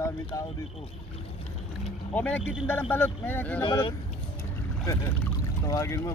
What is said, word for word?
Dami tao dito. O, may nagtitinda ng balot. May nagtitinda ng balot. Tawagin mo.